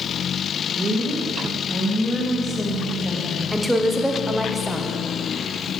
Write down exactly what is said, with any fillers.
And to Elizabeth Alexa.